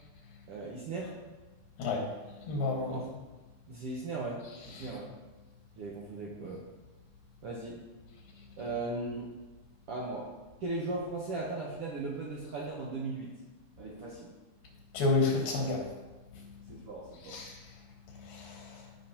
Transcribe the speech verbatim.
Euh, Isner? Ouais, bah, c'est Isner, ouais. Isner, ouais. J'avais confondu avec. Euh... Vas-y. Euh, à moi. Quel est le joueur français à atteindre la finale de l'Open d'Australie en deux mille huit? Allez, facile. Thierry Schwetzinga.